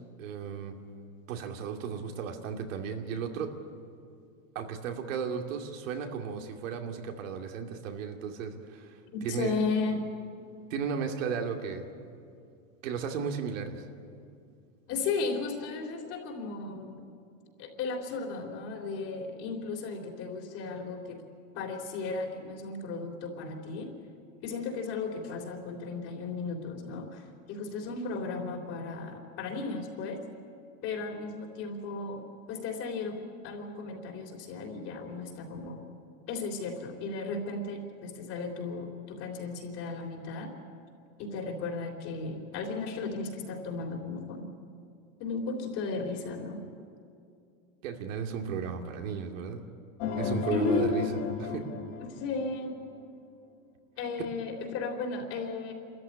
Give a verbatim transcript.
eh, pues a los adultos nos gusta bastante también. Y el otro, aunque está enfocado a adultos, suena como si fuera música para adolescentes también. Entonces, tiene, Sí. tiene una mezcla de algo que, que los hace muy similares. Sí, justo es esto como el absurdo, ¿no? De incluso de que te guste algo que pareciera que no es un producto para ti. Y siento que es algo que pasa con treinta y un minutos, ¿no? Que justo es un programa para, para niños, pues, pero al mismo tiempo, pues te hace ayer algún comentario social y ya uno está como, eso es cierto. Y de repente, pues te sale tu, tu cancioncita a la mitad y te recuerda que al final te lo tienes que estar tomando como con con un poquito de risa, ¿no? Que al final es un programa para niños, ¿verdad? Es un programa de risa. Sí, eh, pero bueno, eh,